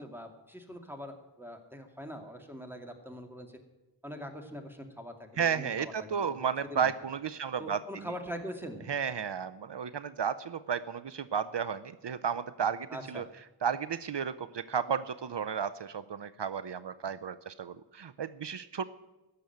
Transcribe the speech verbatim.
বা বিশেষ কোনো খাবার আ দেখা হয় না? অনেক সময় মেলায় গেলে আপনার মনে করেন যে অনেক আকর্ষণীয়, আকর্ষণীয় খাবার থাকে, হ্যাঁ, বিভিন্ন হ্যাঁ, খাবার এটা থাকে। তো যেমন মানে কিছুদিন প্রায় আগে। কোন কিছুই আমরা তো বাদ কোন দিইনি। খাবার ট্রাই করেছেন? হ্যাঁ, হ্যাঁ, মানে ওইখানে যা ছিল প্রায় কোন কিছুই বাদ দেওয়া হয়নি। যেহেতু আমাদের টার্গেটই ছিল আচ্ছা। টার্গেটই ছিল এরকম যে খাবার যত ধরনের আছে সব ধরনের খাবারই আমরা ট্রাই করার চেষ্টা করব। এই বিশেষ ছোট